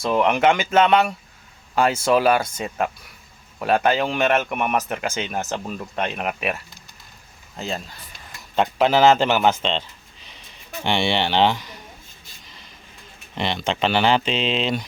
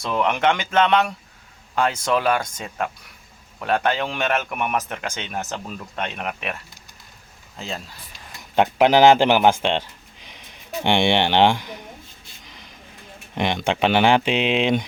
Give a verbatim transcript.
So ang gamit lamang ay solar setup. Wala tayong Meralco mga master kasi nasa bundok tayo nakatira. Ayan. Takpan na natin mga master. Ayan ah. Ayan, takpan na natin.